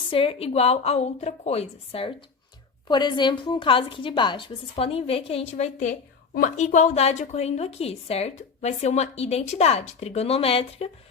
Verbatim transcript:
ser igual a outra coisa, certo? Por exemplo, no caso aqui de baixo, vocês podem ver que a gente vai ter uma igualdade ocorrendo aqui, certo? Vai ser uma identidade trigonométrica